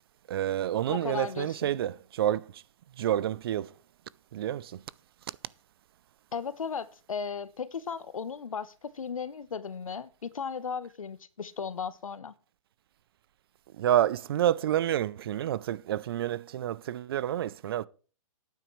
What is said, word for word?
Ee, onun yönetmeni geçti. şeydi. Jordan Peele. Biliyor musun? Evet evet. Ee, peki sen onun başka filmlerini izledin mi? Bir tane daha bir filmi çıkmıştı ondan sonra. Ya ismini hatırlamıyorum filmin. Hatır, ya film yönettiğini hatırlıyorum ama ismini